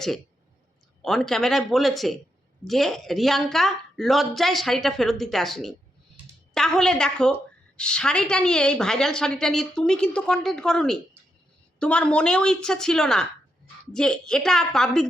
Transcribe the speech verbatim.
On ক্যামেরায় বলেছে যে রিয়াঙ্কা লজ্জায় শাড়িটা ফেরত দিতে আসেনি। তাহলে দেখো শাড়িটা নিয়ে, এই ভাইরাল শাড়িটা নিয়ে তুমি কিন্তু কন্টেন্ট করোনি, তোমার মনেও ইচ্ছা ছিল না যে এটা পাবলিক